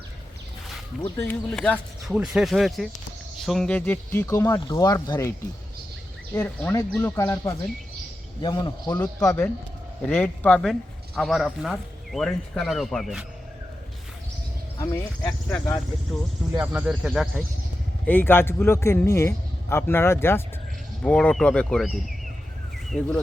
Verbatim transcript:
বুদ্ধদেবীগুলো just ফুল শেষ হয়েছে। সঙ্গে যে টিকোমা ডোয়ার্ফ ভ্যারাইটি, এর অনেকগুলো কালার পাবেন, যেমন হলুদ পাবেন, রেড পাবেন, আবার আপনার অরেঞ্জ কালারও পাবেন। আমি একটা গাছ একটু তুলে আপনাদেরকে দেখাই। এই গাছগুলোকে নিয়ে আপনারা জাস্ট বড় টবে করে দিন। এগুলো